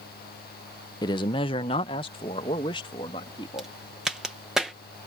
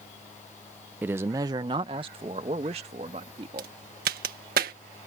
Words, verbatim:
It is a measure not asked for or wished for by the people.